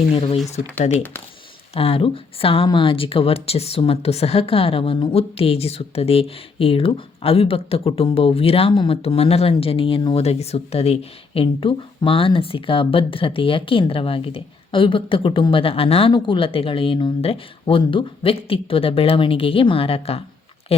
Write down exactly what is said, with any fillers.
ನಿರ್ವಹಿಸುತ್ತದೆ. ಆರು ಸಾಮಾಜಿಕ ವರ್ಚಸ್ಸು ಮತ್ತು ಸಹಕಾರವನ್ನು ಉತ್ತೇಜಿಸುತ್ತದೆ. ಏಳು ಅವಿಭಕ್ತ ಕುಟುಂಬವು ವಿರಾಮ ಮತ್ತು ಮನರಂಜನೆಯನ್ನು ಒದಗಿಸುತ್ತದೆ. ಎಂಟು ಮಾನಸಿಕ ಭದ್ರತೆಯ ಕೇಂದ್ರವಾಗಿದೆ. ಅವಿಭಕ್ತ ಕುಟುಂಬದ ಅನಾನುಕೂಲತೆಗಳೇನು ಅಂದರೆ ಒಂದು ವ್ಯಕ್ತಿತ್ವದ ಬೆಳವಣಿಗೆಗೆ ಮಾರಕ.